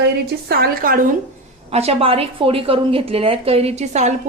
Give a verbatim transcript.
कैरीची साल काढून अशा बारीक फोडी करून घेतलेल्या आहेत. कैरीची साल